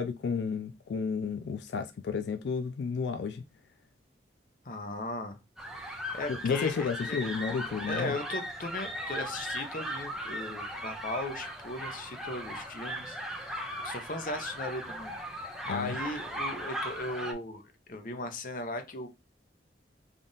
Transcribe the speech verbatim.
com, com o Sasuke, por exemplo, no auge. Ah... É, você chegou a assistir o Naruto, né? É, eu tô, tô, me, tô assisti todo mundo, o Naval, o Shippuden, assisti todos os filmes. Sou fãzaço de Naruto também. Ah. Aí eu, eu, eu, eu vi uma cena lá que o,